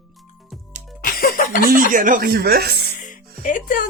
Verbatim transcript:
Mimi Galore Reverse. Et t'es